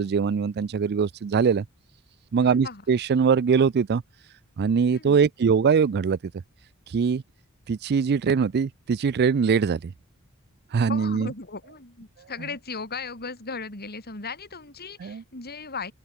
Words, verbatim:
जेवण-बिवण त्यांच्या घरी व्यवस्थित झालेलं. मग आम्ही हां, हां. स्टेशनवर गेलो तिथं आणि तो हं. एक योगायोग घडला तिथं, की तिची जी ट्रेन होती, तिची ट्रेन लेट झाली हो. आणि सगळेच योगायोगच घडत गेले समजा आणि तुमची जे वाईफ